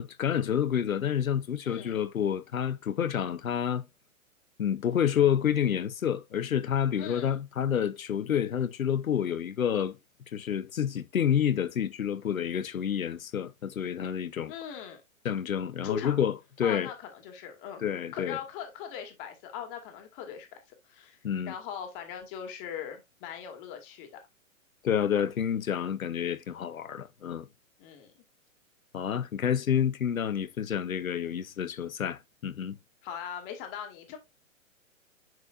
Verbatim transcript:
橄榄球的规则，但是像足球俱乐部，它主客场它，嗯，不会说规定颜色，而是它，比如说嗯它它的球队、它的俱乐部有一个就是自己定义的自己俱乐部的一个球衣颜色，它作为它的一种嗯，象征。然后如主场哦，那果对可能就是嗯，客然后对对，客客队是白色哦，那可能是客队是白色，嗯，然后反正就是蛮有乐趣的，对啊对啊，听你讲感觉也挺好玩儿的，嗯，嗯，好啊，很开心听到你分享这个有意思的球赛，嗯哼。好啊，没想到你这